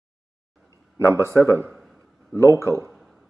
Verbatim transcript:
Number seven. Local.